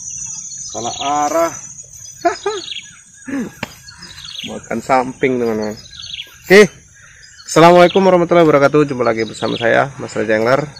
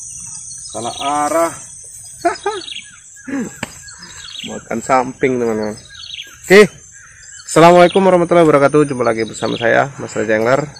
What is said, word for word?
Salah arah. Makan samping teman-teman. Oke, assalamualaikum warahmatullahi wabarakatuh. Jumpa lagi bersama saya Mas Raja Angler.